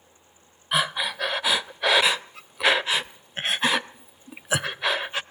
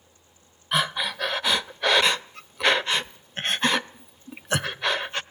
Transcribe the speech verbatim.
(no speech)